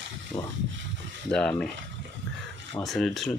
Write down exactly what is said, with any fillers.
Wow, dami. Mga sunod-sunod.